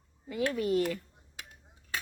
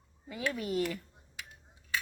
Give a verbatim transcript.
ไม่ใช่บี